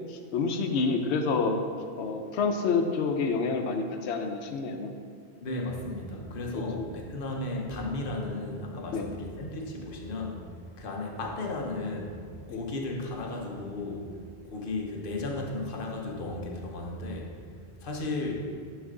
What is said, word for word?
음식이 그래서 어, 프랑스 쪽의 영향을 많이 받지 않았나 싶네요. 네, 맞습니다. 그래서 그렇죠. 베트남의 반미라는 아까 네, 말씀드린 샌드위치 보시면 그 안에 빠떼라는 네, 고기를 갈아가지고 고기 그 내장 같은 거 갈아가지고 넣은 게 들어가는데 사실